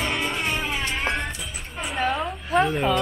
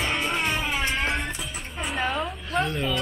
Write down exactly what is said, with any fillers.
Hello, welcome. Hello.